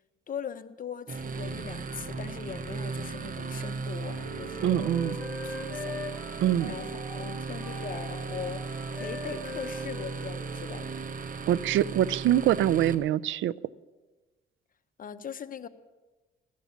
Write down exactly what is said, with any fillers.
多伦多去过一两次，但是也没有就是那种深度玩，就是嗯嗯挺平散的。嗯，然后蒙特利尔和魁北克市，我不知道你知道吗？我知我听过，但我也没有去过。嗯、呃就是那个。